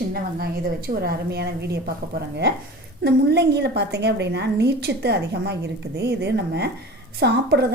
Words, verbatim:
சின்ன வெங்காயம் இதை வச்சு ஒரு அருமையான வீடியோ பார்க்க போகிறோங்க. இந்த முள்ளங்கியில் பார்த்தீங்க அப்படின்னா நீர்ச்சத்து அதிகமாக இருக்குது. இது நம்ம சாப்பிட்றது